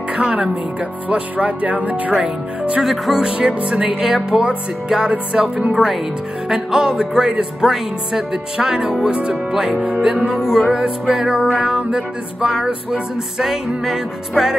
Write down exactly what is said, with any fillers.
economy got flushed right down the drain. Through the cruise ships and the airports, it got itself ingrained. And all the greatest brains said that China was to blame. Then the word spread around that this virus was insane, man. Spread